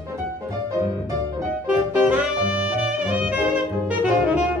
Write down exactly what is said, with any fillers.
Thank you.